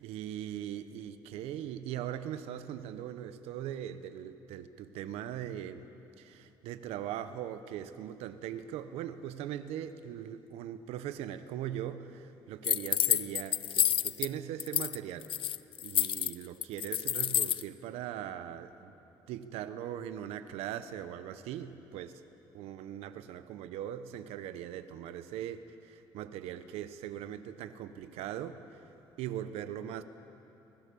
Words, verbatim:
Y, y qué, y, y ahora que me estabas contando, bueno, esto de, del, del- tu tema de, de trabajo que es como tan técnico, bueno, justamente l- un profesional como yo lo que haría sería que si tú tienes ese material y lo quieres reproducir para dictarlo en una clase o algo así, pues una persona como yo se encargaría de tomar ese material que es seguramente tan complicado y volverlo más